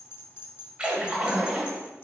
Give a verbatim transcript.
(no speech)